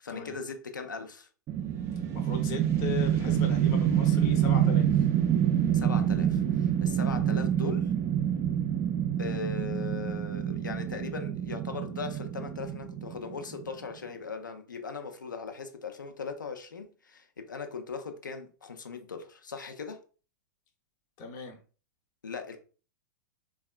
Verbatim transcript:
فانا كده زدت كام الف؟ المفروض زدت بالحسبه القديمه بالمصري سبعة آلاف. سبعة آلاف. ال سبعة آلاف دول آه يعني تقريبا يعتبر ضعف ال ثمانية آلاف اللي انا كنت باخدهم. قول ستاشر عشان يبقى انا يبقى انا المفروض على حسبه ألفين وتلاتة وعشرين يبقى انا كنت باخد كام؟ خمسمية دولار، صح كده؟ تمام. لا